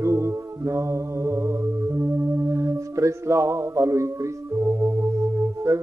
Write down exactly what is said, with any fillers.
Spre slava lui Hristos.